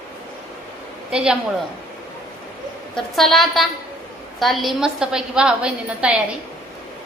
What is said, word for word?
त्याच्यामुळं. तर चला आता चालली मस्तपैकी भावा बहिणीनं तयारी.